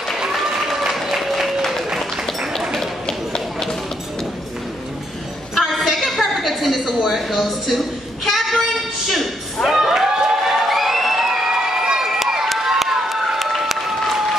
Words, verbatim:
Our second Perfect Attendance Award goes to Catherine Schutz.